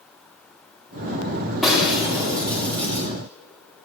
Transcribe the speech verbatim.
(no speech)